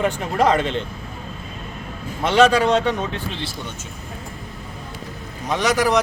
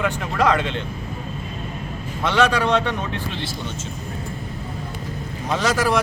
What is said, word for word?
ప్రశ్న కూడా అడగలేదు. మళ్ళా తర్వాత నోటీసులు తీసుకొని వచ్చారు. మళ్ళా తర్వాత